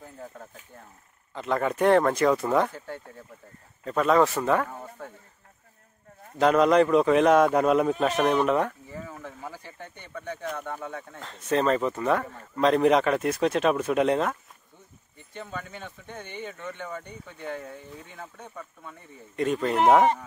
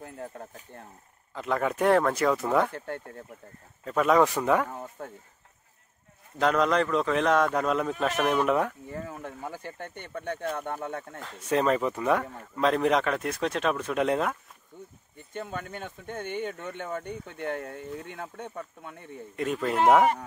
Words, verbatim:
అక్కడ కట్టాము. అట్లా కడితే మంచిగా అవుతుందా? సెట్ అవుతుంది. ఎప్పటిలాగా వస్తుందా? వస్తుంది. దానివల్ల ఇప్పుడు ఒకవేళ దానివల్ల మీకు నష్టం ఏమి ఉండదా? ఏమి ఉండదు. మళ్ళీ సెట్ అయితే ఎప్పటిలాగా దానిలో లెక్కనే సేమ్ అయిపోతుందా? మరి మీరు అక్కడ తీసుకొచ్చేటప్పుడు చూడలేదా? ఇచ్చాం, బండి మీద వస్తుంటే అది డోర్లే వాడి కొద్దిగా ఎగిరినప్పుడే పట్టుమని ఇరిగిపోయిందా?